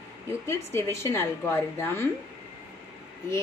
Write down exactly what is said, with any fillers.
Euclid's division algorithm